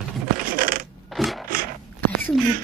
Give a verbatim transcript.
还是不